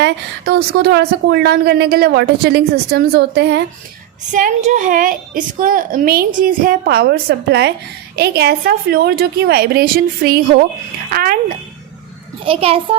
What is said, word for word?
है तो उसको थोड़ा सा कूल डाउन करने के लिए वाटर चिलिंग सिस्टम्स होते हैं। सैम जो है इसको मेन चीज़ है पावर सप्लाई, एक ऐसा फ्लोर जो कि वाइब्रेशन फ्री हो एंड एक ऐसा